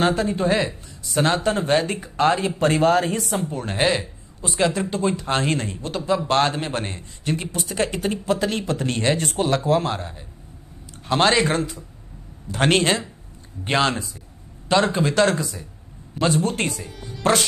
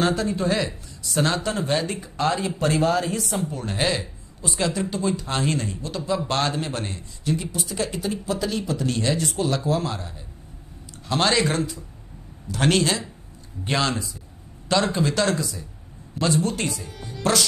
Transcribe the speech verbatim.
सनातन ही तो है। सनातन वैदिक आर्य परिवार ही संपूर्ण है, उसके अतिरिक्त तो कोई था ही नहीं। वो तो बाद में बने हैं, जिनकी पुस्तिका इतनी पतली पतली है जिसको लकवा मारा है। हमारे ग्रंथ धनी है ज्ञान से, तर्क वितर्क से, मजबूती से, प्रश्न